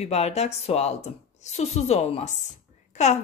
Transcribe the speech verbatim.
Bir bardak su aldım. Susuz olmaz. Kahve